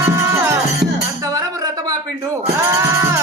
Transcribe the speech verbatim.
అంతవరం రథమాపిండు